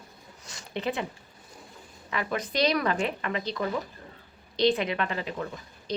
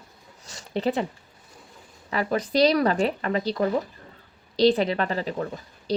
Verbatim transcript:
দেখেছেন? তারপর সেমভাবে আমরা কি করব, এই সাইডের পাতাটাতে করব।